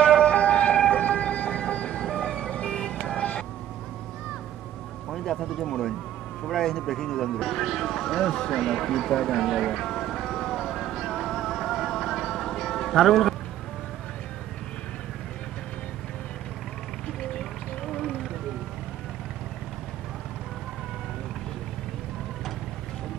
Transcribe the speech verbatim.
Pokoknya datang tuh jam murah. Coba ini breaking news dulu. Eh, sana kita dan ya. Taruh.